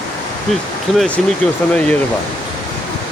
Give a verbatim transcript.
bir tuna eşimi gösteren yeri var.